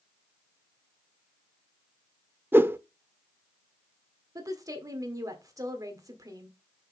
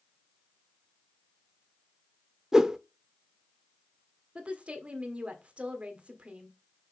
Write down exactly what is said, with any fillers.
But the stately minuet still reigned supreme.